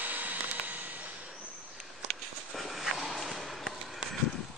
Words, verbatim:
(no speech)